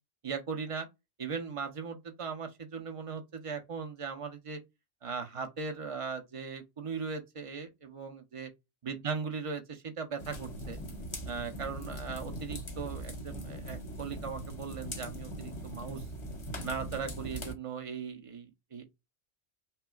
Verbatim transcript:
ইয়া করি না। ইভেন মাঝে মধ্যে তো আমার সেজন্য মনে হচ্ছে যে এখন যে আমার এই যে আ হাতের আ যে কনুই রয়েছে এবং যে বৃদ্ধাঙ্গুলি রয়েছে সেটা ব্যথা করছে। আ কারণ আ অতিরিক্ত একজন এ এক কলিগ আমাকে বললেন যে আমি অতিরিক্ত মাউস নাড়াচাড়া করি এজন্য এই এই এই